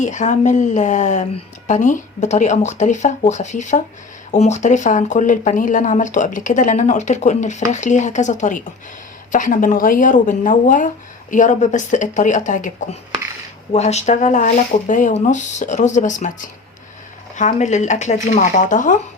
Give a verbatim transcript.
هعمل بانيه بطريقه مختلفه وخفيفه ومختلفه عن كل البانيه اللي انا عملته قبل كده، لان انا قلت لكم ان الفراخ ليها كذا طريقه، فاحنا بنغير وبننوع. يا رب بس الطريقه تعجبكم. وهشتغل على كوبايه ونص رز بسمتي. هعمل الاكله دي مع بعضها